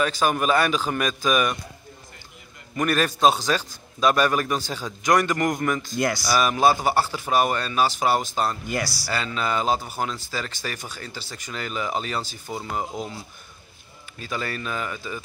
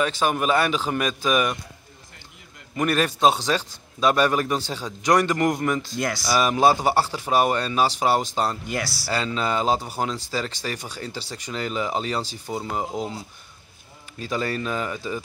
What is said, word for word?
Ik zou hem willen eindigen met, uh, Mounir heeft het al gezegd. Daarbij wil ik dan zeggen, join the movement. Yes. Um, laten we achter vrouwen en naast vrouwen staan. Yes. En uh, laten we gewoon een sterk, stevig intersectionele alliantie vormen om niet alleen uh, het, het